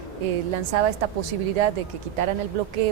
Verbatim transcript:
eh, lanzaba esta posibilidad de que quitaran el bloqueo